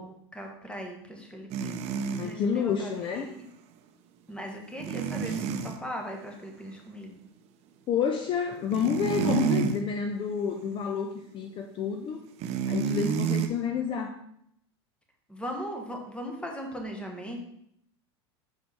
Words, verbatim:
Para ir para as Filipinas. Ah, que luxo, né? Mas eu queria saber se o papá vai para as Filipinas comigo. Poxa, vamos ver, vamos ver. Dependendo do, do valor que fica tudo, a gente vê se consegue se organizar. Vamos, vamos fazer um planejamento